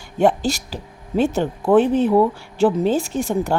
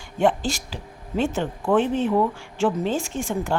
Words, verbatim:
या इष्ट मित्र कोई भी हो जो मेष की संक्रांति